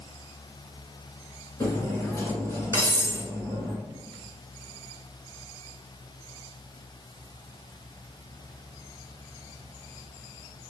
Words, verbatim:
(no speech)